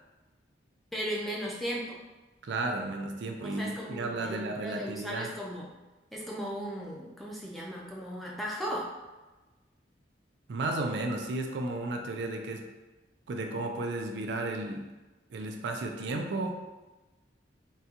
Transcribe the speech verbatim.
Pero en menos tiempo. Claro, en menos tiempo. O sea, es como y habla de la relatividad. Es como, es como un, ¿cómo se llama? Como un atajo. Más o menos, sí, es como una teoría de que es, de cómo puedes virar el, el espacio-tiempo